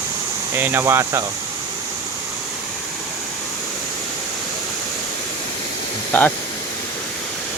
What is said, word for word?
Eh nawasa oh. Taas.